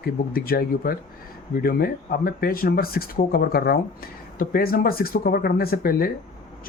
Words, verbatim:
की बुक दिख जाएगी ऊपर वीडियो में। अब मैं पेज नंबर सिक्स को कवर कर रहा हूँ। तो पेज नंबर सिक्स को कवर करने से पहले